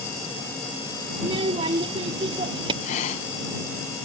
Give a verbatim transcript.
Nang one defeat